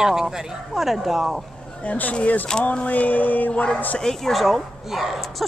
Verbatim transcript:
Oh, buddy. What a doll. And she is only, what did it say, eight years old? Yeah. So